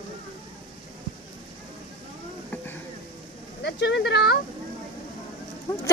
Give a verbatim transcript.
नच्चो मिंद्रा